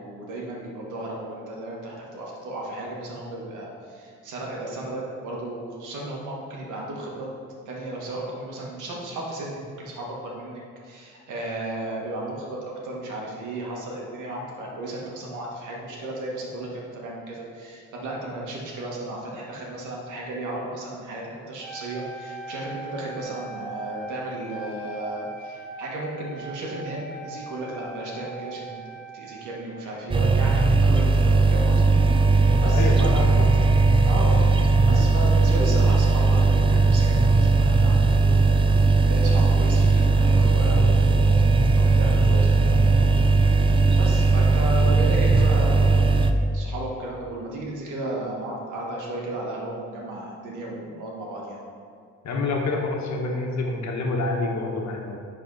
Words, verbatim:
ودايمًا بيبقى في ضهرك، وأنت دايمًا بتحتاج تُقف تُقع في حاجة مثلًا هو بيبقى سند سندك برضه، خصوصًا إن هم ممكن يبقى عندهم خبرات تانية، سواء هم مثلًا مش شرط صحاب في سِنِّك، ممكن صحاب أكبر منِّك، آآ بيبقى عندهم خبرات أكتر، مش عارف إيه، حصل الدنيا معاهم تبقى كويسة، أنت مثلًا وقعت في حاجة مشكلة، تلاقي مثلًا بيقول لك يا ابني طَب اعمل كذا، طَب لأ أنت ما تعملش المشكلة مثلًا فاتح داخل مثلًا في حاجة ليها علاقة مثلًا بحياتك أنت الشخصية، وشايف إن أنت داخل مثلًا تعمل آه، حاجة ممكن مش شايف إن هي ممكن تأذيك، يقول لك لأ بلاش تعمل كده عشان ممكن تأذيك يا ابني ومش عارف إيه، يرجّعك للpoint تاني، فاهم قصدي؟ بس أيوه فاهمك طبعًا. آه، بس فبالنسبة لي الصراحة الصحاب يعني نفسي كده مثلًا يبقى عندي آآ صحاب كويسين ومنطقة كويسة يعني. بس، فأنت بما إنك أنت بقى يعني صحابك والكلام ده كله، ما تيجي ننزل كده نقعد قعدة شوية كده على القهوة ونجمّع الدنيا ونقعد مع بعضينا؟ يا عم لو كده خلاص يلا ننزل ونكلمه، ده عادي ييجي يقعدوا معانا.